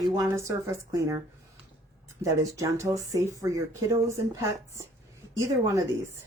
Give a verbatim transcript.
You want a surface cleaner that is gentle, safe for your kiddos and pets. Either one of these.